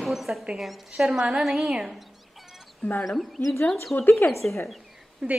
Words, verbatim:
पूछ सकते हैं, शर्माना नहीं है। मैडम, ये जांच होती कैसे है?